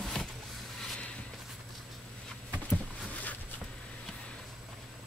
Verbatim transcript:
(no speech)